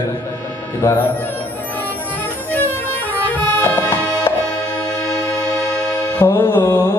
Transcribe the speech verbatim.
के द्वारा हो